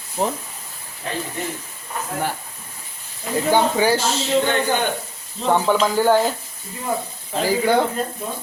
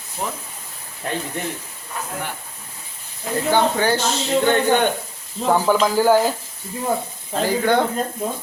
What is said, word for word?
कोण एकदम fresh sample बनलेला आहे आणि इकडं